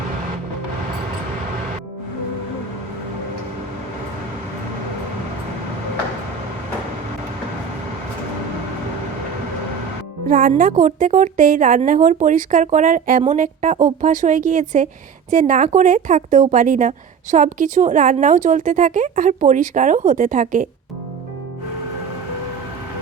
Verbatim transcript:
রান্না করতে করতেই রান্নাঘর পরিষ্কার করার এমন একটা অভ্যাস হয়ে গিয়েছে যে না করে থাকতেও পারি না। সব কিছু রান্নাও চলতে থাকে আর পরিষ্কারও হতে থাকে।